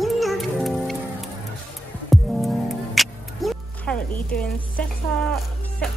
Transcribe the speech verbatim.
Currently doing setup, set